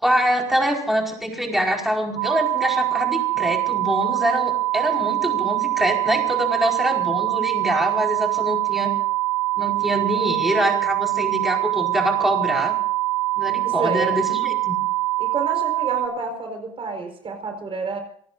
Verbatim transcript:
O telefone que você tem que ligar, gastava. Eu lembro que gastava por causa de crédito, bônus, era, era muito bônus de crédito, né? Que toda vez negócio era bônus, ligava, às vezes a pessoa não tinha, não tinha dinheiro, aí ficava sem ligar pro povo, ficava a cobrar. Misericórdia, era Sei. desse jeito. E quando a gente ligava para fora do país, que a fatura era